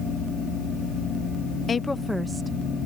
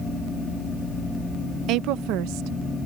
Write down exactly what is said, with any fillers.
April first.